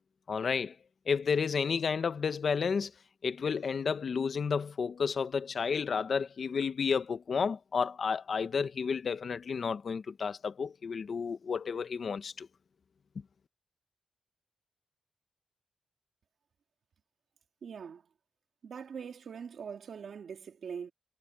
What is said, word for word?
All right. If there is any kind of disbalance, it will end up losing the focus of the child. Rather, he will be a bookworm, or I- either he will definitely not going to touch the book. He will do whatever he wants to. Yeah, that way students also learn discipline.